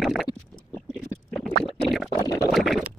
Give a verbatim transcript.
(no speech)